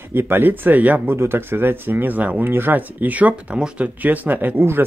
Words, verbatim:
И полиция, я буду, так сказать, не знаю, унижать еще, потому что, честно, это ужас.